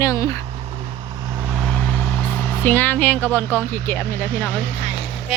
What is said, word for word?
หนึ่งสีงามแห้งกระบอนกองขี่เก็บนี่แหละพี่น้อง